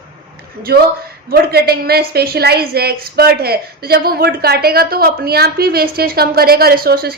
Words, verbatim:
जो would cutting में specialise है, एक्सपर्ट है, तो जब वो वुड काटेगा तो वो अपने आप ही वेस्टेज कम करेगा, रिसोर्सेज